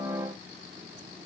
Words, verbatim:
(no speech)